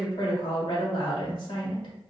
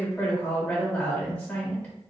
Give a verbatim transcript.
protocol read aloud and sign it.